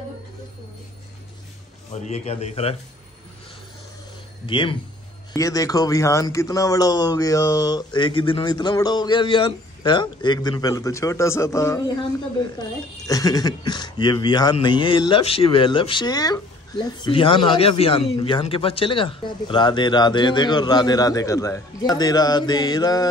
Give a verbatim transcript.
और ये क्या देख रहा है? गेम। ये देखो विहान कितना बड़ा हो गया, एक ही दिन में इतना बड़ा हो गया विहान है? एक दिन पहले तो छोटा सा था। विहान का बेटा है। ये विहान नहीं है, ये लव शिव है। लव शिव विहान आ गया। विहान विहान के पास चलेगा। राधे राधे देखो, राधे राधे कर रहा है। राधे राधे राधे।